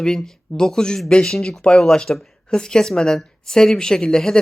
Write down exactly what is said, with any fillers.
bin dokuz yüz beşinci kupaya ulaştım. Hız kesmeden seri bir şekilde hedef